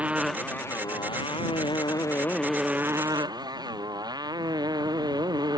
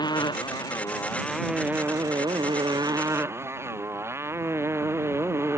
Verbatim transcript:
(no speech)